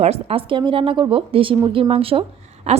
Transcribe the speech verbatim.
আজকে আমি রান্না করব দেশি মুরগির মাংস।